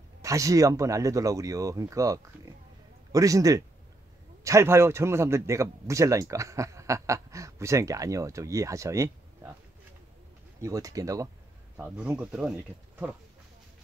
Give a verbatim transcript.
다시 한번 알려달라고 그래요. 그러니까 어르신들 잘 봐요. 젊은 사람들 내가 무시하려니까. 무시하는 게 아니요. 좀 이해하셔. 이? 자, 이거 어떻게 한다고? 자, 누른 것들은 이렇게 털어.